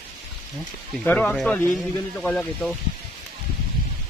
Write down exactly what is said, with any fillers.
Pero actually, hindi ganito kalaki to.